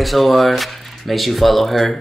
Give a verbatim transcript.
So uh, make sure you follow her